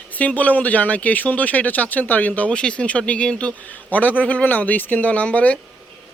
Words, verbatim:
সিম্পলের মধ্যে জানা কে সুন্দর শাড়িটা চাচ্ছেন তারা কিন্তু অবশ্যই স্ক্রিনশট নিয়ে কিন্তু অর্ডার করে ফেলবেন আমাদের স্ক্রিন দেওয়া নাম্বারে।